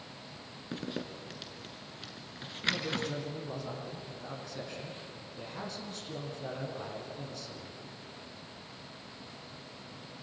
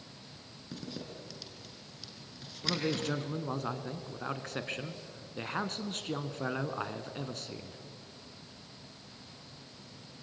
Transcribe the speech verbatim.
Ladies and gentlemen, was I think, without exception, the handsomest young fellow I have ever seen.